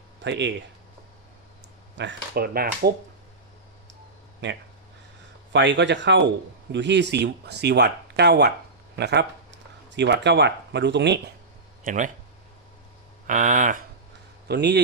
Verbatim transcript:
ไพ่ A นะเปิดมาปุ๊บเนี่ยไฟก็จะเข้าอยู่ที่สี่วัตต์เก้าวัตต์นะครับสี่วัตต์เก้าวัตต์มาดูตรงนี้เห็นไหมอ่าตัวนี้จะ